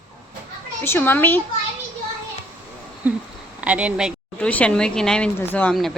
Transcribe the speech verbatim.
શું mummy Aryanbhai tuition મૂકીને આવીને તો જો અમને